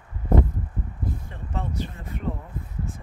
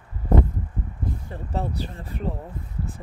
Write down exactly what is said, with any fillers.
little bolts from the floor. So